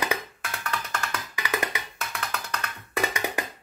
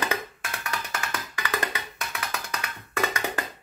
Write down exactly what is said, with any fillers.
(no speech)